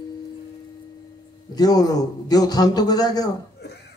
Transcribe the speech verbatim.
देव देव थांबतो का जागेवर?